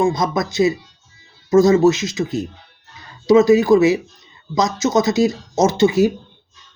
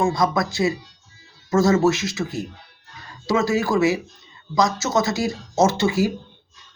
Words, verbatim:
এবং ভাববাচ্যের প্রধান বৈশিষ্ট্য কী? তোমরা তৈরি করবে বাচ্য কথাটির অর্থ কী,